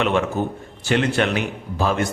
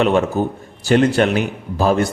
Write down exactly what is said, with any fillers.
వరకు చెల్లించాలని భావిస్తున్నారు.